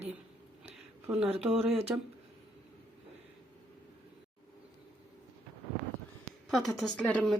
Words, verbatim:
Bunları doğrayacağım. Patateslerimi